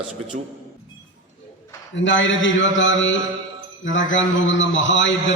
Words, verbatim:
നശിപ്പിച്ചു. രണ്ടായിരത്തി ഇരുപത്തി ആറിൽ നടക്കാൻ പോകുന്ന മഹായുദ്ധ